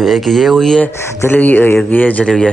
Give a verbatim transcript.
एक ये हुई है जलेबी, एक ये जलेबी है।